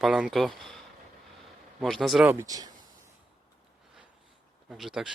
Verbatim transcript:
palanko można zrobić. Także tak